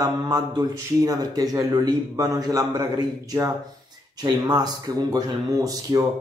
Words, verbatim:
ma dolcina perché c'è l'olibano, c'è l'ambra grigia, c'è il musk, comunque c'è il muschio.